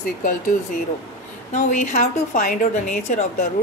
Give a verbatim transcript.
is equal to zero. Now we have to find out the nature of the root